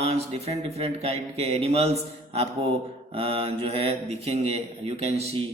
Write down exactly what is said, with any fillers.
Plants, different different kind के animals आपको जो है दिखेंगे. You can see